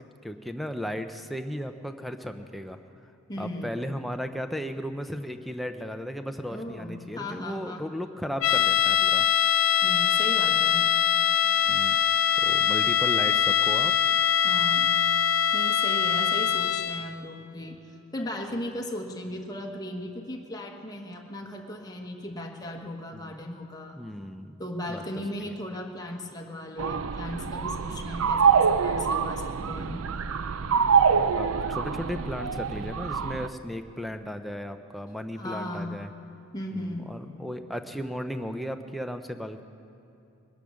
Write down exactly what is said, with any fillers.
क्योंकि ना लाइट से ही आपका घर चमकेगा। अब पहले हम्म। हमारा क्या था, एक रूम में सिर्फ एक ही लाइट लगा देता था कि बस रोशनी आनी ओह, चाहिए, हाँ लेकिन हाँ हाँ। वो लुक खराब कर देता है पूरा। नहीं, सही बात है। हम्म, तो मल्टीपल लाइट्स रखो आप। हाँ, नहीं सही है, ऐसा ही सोच रहे हैं हम लोग भी। फिर बालकनी का सोचेंगे, थोड़ा ग्रीनरी, क्योंकि फ्लैट में है, अपना घर तो है नहीं कि बैकयार्ड होगा, गार्डन होगा। तो हम्म, बात तो बालकनी में सही ही है। थोड़ा प्लांट्स लगवा ले। प्लांट्स का भी सोच रहे हैं, कैसे कैसे प्लांट्स लगवा सकते हैं। आप छोटे छोटे प्लांट्स रख लीजिए ना, जिसमें स्नेक प्लांट आ जाए, आपका मनी प्लांट आ जाए। हाँ। हम्म हम्म, हम्म। और वो अच्छी मॉर्निंग होगी आपकी, आराम से बाल